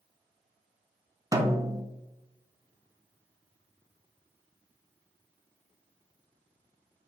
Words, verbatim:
(no speech)